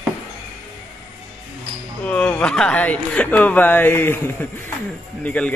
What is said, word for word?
ओ भाई ओ भाई निकल गया।